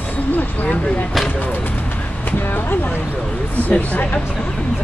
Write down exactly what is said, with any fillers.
So much longer than I know. Yeah, I know.